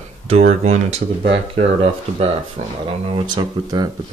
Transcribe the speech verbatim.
door going into the backyard off the bathroom. I don't know what's up with that, but